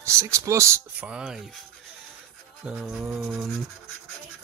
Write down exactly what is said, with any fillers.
Six plus five. Um,